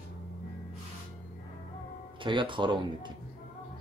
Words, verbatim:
저희가 더러운 느낌.